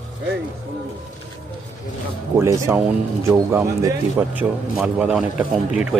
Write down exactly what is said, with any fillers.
কোলে সাউন্ড জৌগাম দেখতেই পাচ্ছ, মাল বাঁধা অনেকটা কমপ্লিট হয়ে